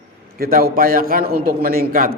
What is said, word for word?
kita upayakan untuk meningkat.